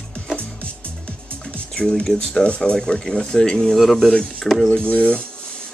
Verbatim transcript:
It's really good stuff. I like working with it. You need a little bit of Gorilla Glue.